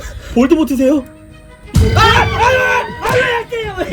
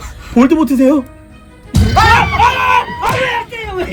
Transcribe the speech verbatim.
볼드모트세요? 아! 아! 아! 왜 할게요? 왜?